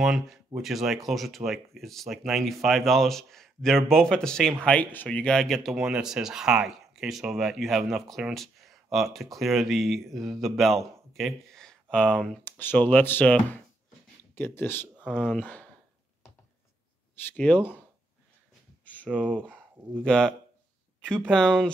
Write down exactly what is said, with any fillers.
one, which is like closer to like, it's like ninety-five dollars. They're both at the same height, so you gotta get the one that says high, okay, so that you have enough clearance uh, to clear the the bell, okay. Um, so let's uh, get this on scale. So we got two pounds.